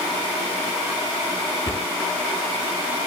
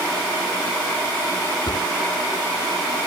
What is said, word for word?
(no speech)